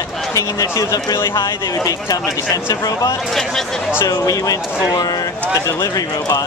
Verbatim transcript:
Hanging their tubes up really high, they would become a defensive robot. So we went for the delivery robot.